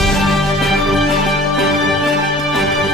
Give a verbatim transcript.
(no speech)